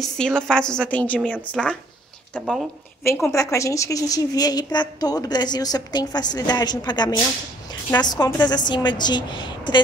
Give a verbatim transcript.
Priscila, faça os atendimentos lá, tá bom? Vem comprar com a gente que a gente envia aí para todo o Brasil, você tem facilidade no pagamento. Nas compras acima de